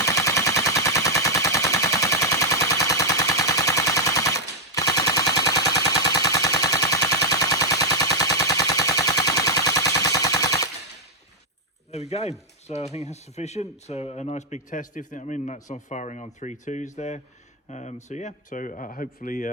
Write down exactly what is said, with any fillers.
There we go. So I think that's sufficient. So a nice big test, if I mean, that's on firing on three twos there. Um, so yeah, so uh, hopefully uh,